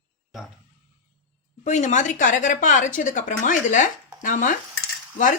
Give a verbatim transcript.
இப்போ இந்த மாதிரி கரகரப்பாக அரைச்சதுக்கப்புறமா இதில் நாம் வறு